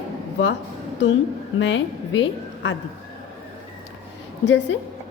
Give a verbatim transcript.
वह, तुम, मैं, वे आदि। जैसे